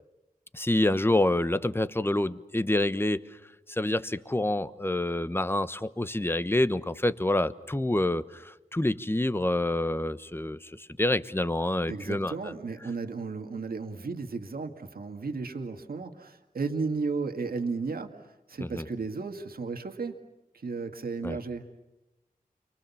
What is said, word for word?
Si un jour, heu, la température de l'eau est déréglée, ça veut dire que ces courants, heu, marins seront aussi déréglés. Donc en fait, voilà, tout, heu, tout l'équilibre, heu, se se se dérègle finalement, hein et puis même un un Exactement, mais on a on le on a les on vit les exemples, enfin, on vit les choses en ce moment. El Niño et El Niña, c'est Mmh parce que mh. les eaux se sont réchauffées qui, heu, que ça a Ouais. émergé.